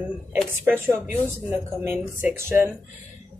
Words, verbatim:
Express your views in the comment section.